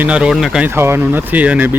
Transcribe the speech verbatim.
એના રોડને કંઈ થવાનું નથી અને